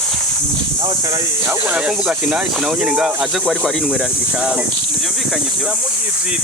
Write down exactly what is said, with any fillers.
nawe tarayi ahubwo nakumvuga ati nayi sinaho nyene nga aze ko ari ko ari inwera bikaba nivyumvikanye byo